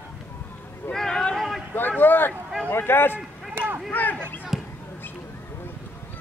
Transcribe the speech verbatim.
Great work! Good work, guys!